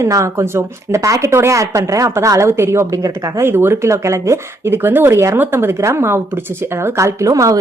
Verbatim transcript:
நான் கொஞ்சம் இந்த பேக்கெட்டோடய ஆட் பண்றேன், அப்பதான் அளவு தெரியும் அப்படிங்கிறதுக்காக. இது ஒரு கிலோ கிழங்கு, இதுக்கு வந்து ஒரு இருநூத்தி ஐம்பது கிராம் மாவு பிடிச்சிச்சு, அதாவது கால் கிலோ மாவு